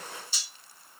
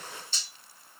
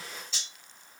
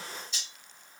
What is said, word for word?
(no speech)